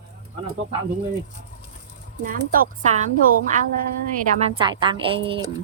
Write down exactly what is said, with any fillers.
เอาน้ำตกสามถุงเลยน้ำตกสามถุงเอาเลยเดี๋ยวมันจ่ายตังค์เอง